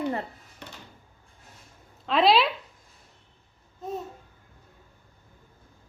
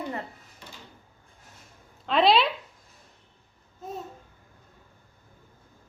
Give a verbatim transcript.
अरे